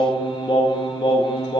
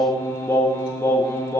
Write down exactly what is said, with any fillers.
Om, om, om.